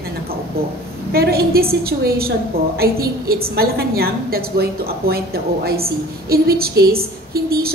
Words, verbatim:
na nakaupo. Pero in this situation po, I think it's Malacanang that's going to appoint the O I C, in which case, hindi siya